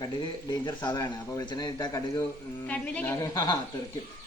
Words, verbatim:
കടുക് ഡേഞ്ചർ സാധനമാണ്. അപ്പോൾ വെളിച്ചെണ്ണ ഇട്ടാൽ കടുക് തെറിക്കും.